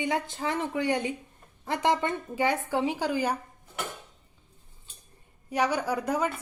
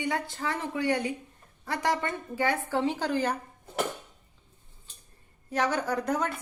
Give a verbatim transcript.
तिला छान उकळी आली। आता आपण गॅस कमी करूया। यावर अर्धवट